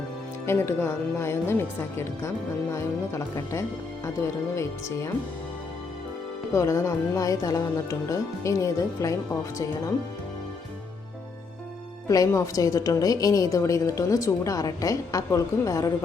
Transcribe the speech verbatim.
എന്നിട്ട് നന്നായി ഒന്ന് മിക്സാക്കി എടുക്കാം. നന്നായി ഒന്ന് തിളക്കട്ടെ, അതുവരെ ഒന്ന് വെയിറ്റ് ചെയ്യാം. ഇതുപോലെ നന്നായി തിള വന്നിട്ടുണ്ട്. ഇനി ഇത് ഫ്ലെയിം ഓഫ് ചെയ്യണം. ഫ്ലെയിം ഓഫ് ചെയ്തിട്ടുണ്ട്. ഇനി ഇതിവിടെ ഇരുന്നിട്ടൊന്ന് ചൂടാറട്ടെ. അപ്പോഴേക്കും വേറൊരു